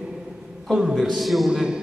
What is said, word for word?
conversione